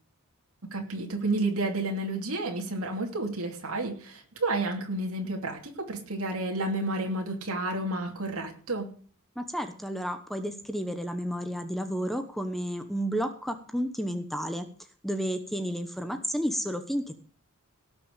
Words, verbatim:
Ho capito, quindi l'idea delle analogie mi sembra molto utile, sai? Tu hai anche un esempio pratico per spiegare la memoria in modo chiaro ma corretto? Ma certo, allora puoi descrivere la memoria di lavoro come un blocco appunti mentale, dove tieni le informazioni solo finché